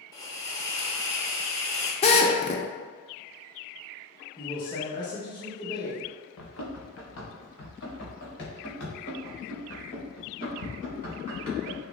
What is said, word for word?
You will send messages with the babe.